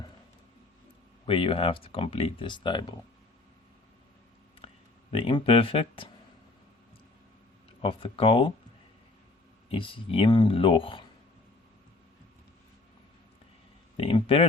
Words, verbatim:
where you have to complete this table. The imperfect of the call is yimloch. The imperative